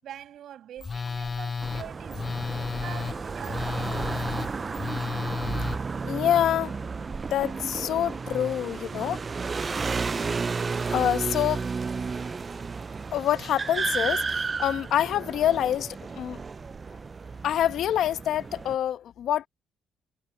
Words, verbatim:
when your basic level security is weakened, your identity suffers. Yeah, that's so true, you know. Uh, so what happens is, um, I have realized, um, I have realized that uh, what